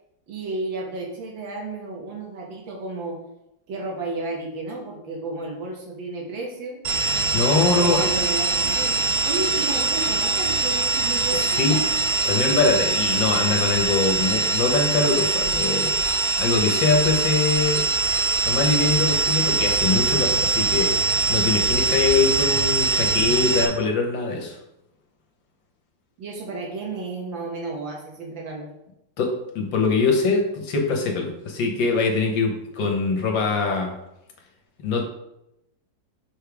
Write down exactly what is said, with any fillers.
Y, y aproveché de darme unos datitos como qué ropa llevar y qué no, porque como el bolso tiene precio. No, no. Sí, también barata. Y no, anda con algo no tan caro, algo que sea pues, eh, lo más liviano posible porque hace mucho calor. Así que no te imagines que hay con chaqueta, polerón, nada de eso. ¿Y eso para quién es más o menos o hace siempre calor? Por lo que yo sé, siempre hace calor. Así que vaya a tener que ir con ropa no